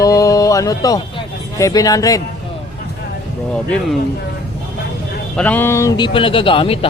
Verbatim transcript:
So, ano to? seven hundred. Problem. Parang hindi pa nagagamit ah.